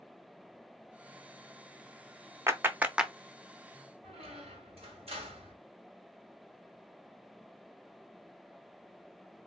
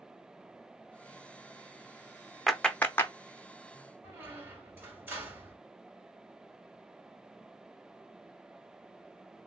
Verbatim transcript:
(no speech)